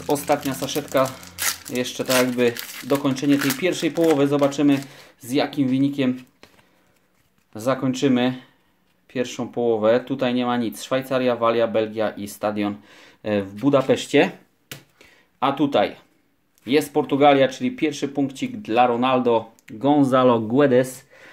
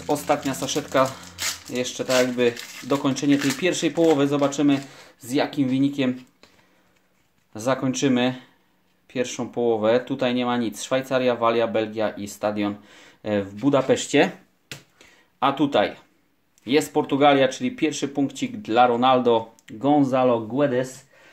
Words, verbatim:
ostatnia saszetka. Jeszcze tak jakby dokończenie tej pierwszej połowy. Zobaczymy, z jakim wynikiem zakończymy pierwszą połowę. Tutaj nie ma nic. Szwajcaria, Walia, Belgia i stadion w Budapeszcie. A tutaj jest Portugalia, czyli pierwszy punkcik dla Ronaldo Gonzalo Guedes.